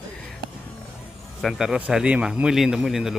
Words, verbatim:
Santa Rosa, Lima. Muy lindo, muy lindo lugar.